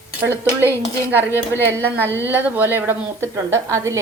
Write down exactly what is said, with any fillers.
വെളുത്തുള്ളി, ഇഞ്ചിയും കറിവേപ്പിലയും എല്ലാം നല്ലതുപോലെ ഇവിടെ മൂത്തിട്ടുണ്ട്. അതിലേക്ക്